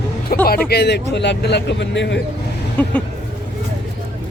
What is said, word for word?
ਫੜ ਕੇ ਦੇਖੋ ਅਲੱਗ ਅਲੱਗ ਬੰਨੇ ਹੋਏ।